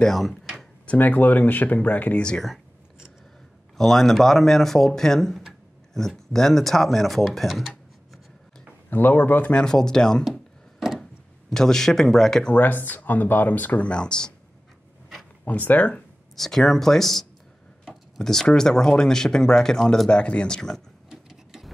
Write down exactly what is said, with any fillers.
down to make loading the shipping bracket easier. Align the bottom manifold pin and then the top manifold pin, and lower both manifolds down until the shipping bracket rests on the bottom screw mounts. Once there, secure in place with the screws that were holding the shipping bracket onto the back of the instrument.